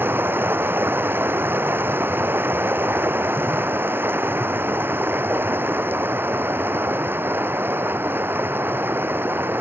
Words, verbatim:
(no speech)